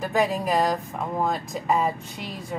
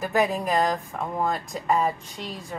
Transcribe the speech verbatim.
debating if I want to add cheese or